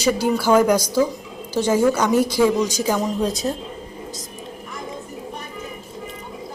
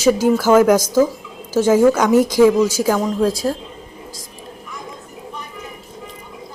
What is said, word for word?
সে ডিম খাওয়ায় ব্যস্ত। তো যাই হোক, আমি খেয়ে বলছি কেমন হয়েছে।